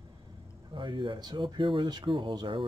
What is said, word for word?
How do I do that? So up here where the screw holes are,